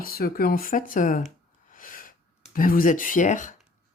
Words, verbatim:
Parce que en fait, euh, ben vous êtes fiers.